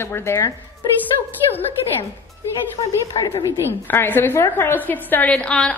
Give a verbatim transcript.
that were there. But he's so cute, look at him. I think I just want to be a part of everything. All right, so before Carlos gets started on